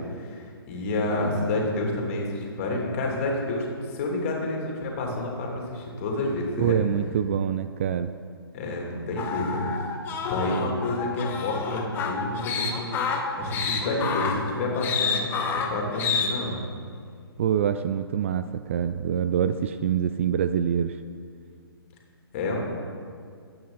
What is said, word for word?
E a Cidade de Deus também assisti várias. Cara, a Cidade de Deus, se eu ligar a televisão e estiver passando, eu paro pra assistir todas as vezes. Pô, é muito bom, né, cara? É, não tem jeito. Então é uma coisa que é forte pra mim. Assistir Cidade de Deus, se estiver passando, eu paro pra assistir, não. Pô, eu acho muito massa, cara. Eu adoro esses filmes assim brasileiros. É,